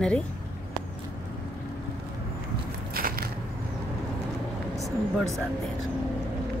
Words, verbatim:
Some birds are there.